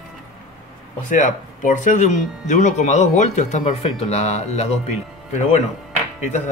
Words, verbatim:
O sea, por ser de, un, de uno coma dos voltios están perfectos la, las dos pilas. Pero bueno, estas